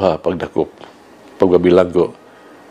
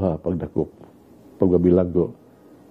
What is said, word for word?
Ha, pagdakop, pagbabilang ko,